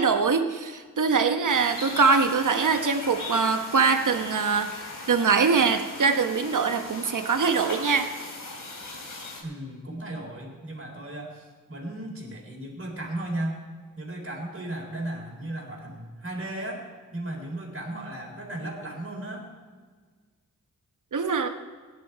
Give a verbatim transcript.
đổi. Tôi thấy là tôi coi thì tôi thấy là trang phục uh, qua từng uh, từng ấy nè, ra từng biến đổi là cũng sẽ có thay đổi nha. Ừ, cũng thay đổi nhưng mà tôi uh, vẫn chỉ để ý những đôi cánh thôi nha. Những đôi cánh tuy là đây là như là hoạt hình hai D á, nhưng mà những đôi cánh họ làm rất là lấp lánh luôn á. Đúng rồi.